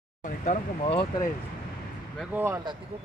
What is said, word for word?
Conectaron como dos o tres. Luego al ratico